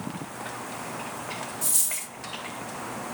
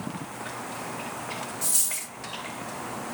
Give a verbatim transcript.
(no speech)